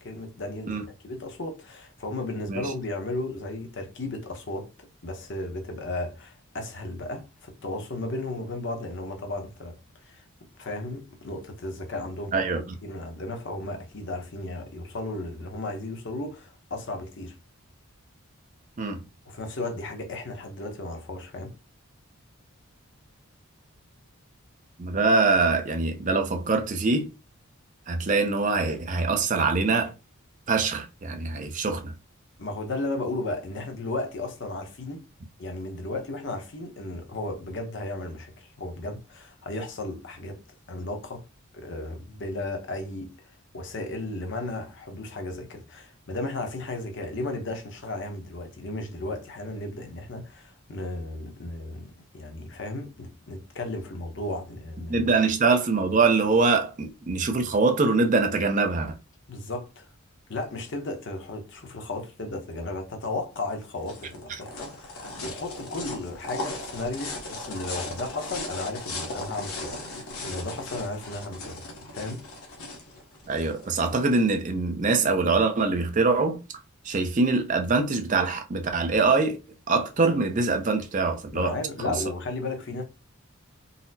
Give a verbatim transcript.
كلمة دانيال دي امم تركيبة أصوات. فهم بالنسبة لهم ماشي. بيعملوا زي تركيبة أصوات، بس بتبقى أسهل بقى في التواصل ما بينهم وبين بعض، لأن هم طبعا أنت فاهم نقطة الذكاء عندهم أكبر ايوه. بكتير من عندنا، فهم أكيد عارفين ي- يوصلوا للي هم عايزين يوصلوا له أسرع بكتير. امم وفي نفس الوقت دي حاجة إحنا لحد دلوقتي ما نعرفهاش، فاهم. ده يعني ده لو فكرت فيه هتلاقي ان هو هي... هيأثر علينا فشخ، يعني هيفشخنا. ما هو ده اللي أنا بقوله بقى، إن إحنا دلوقتي أصلا عارفين، يعني من دلوقتي وإحنا عارفين إن هو بجد هيعمل مشاكل، هو بجد هيحصل حاجات عملاقة آه، بلا أي وسائل لمنع حدوث حاجة زي كده. ما دام إحنا عارفين حاجة زي كده، ليه ما نبدأش نشتغل عليها من دلوقتي؟ ليه مش دلوقتي حالا نبدأ إن إحنا ن... ن... يعني فاهم، نتكلم في الموضوع ن... ن... نبدأ نشتغل في الموضوع اللي هو نشوف الخواطر ونبدأ نتجنبها. بالظبط. لا مش تبدأ تح- تشوف الخواطر تبدأ تتجنبها، تتوقع الخواطر اللي هتحصل، وتحط كل حاجة في سيناريو، بس إن لو ده حصل أنا عارف إن أنا هعمل كده، لو ده حصل أنا عارف إن أنا هعمل كده، فاهم؟ ايوه، بس اعتقد ان الناس او العلماء اللي بيخترعوا شايفين الادفانتج بتاع ال بتاع الاي اي اكتر من الديس ادفانتج بتاعه، فاللي ما أنا هو عارف، لا خلاص. وخلي بالك في ناس